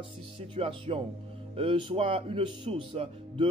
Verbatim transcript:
situation, euh, soit une source de